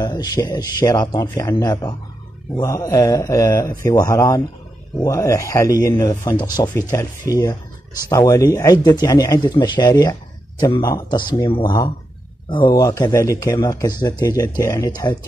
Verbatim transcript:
الشيراطون في عنابة وفي وهران، وحاليا فندق سوفيتال في سطاولي. عدة يعني عدة مشاريع تم تصميمها، وكذلك مركز يعني